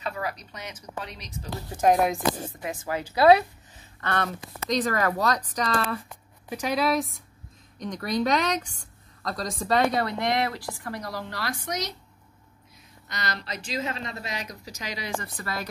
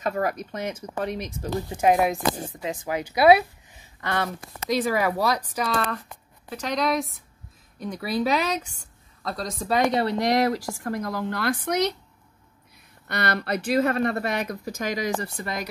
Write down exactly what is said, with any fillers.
cover up your plants with potting mix, but with potatoes, this is the best way to go. Um, these are our White Star potatoes in the green bags. I've got a Sebago in there, which is coming along nicely. Um, I do have another bag of potatoes of Sebago